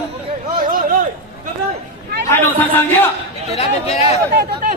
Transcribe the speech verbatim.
Hai đội sẵn sàng chưa?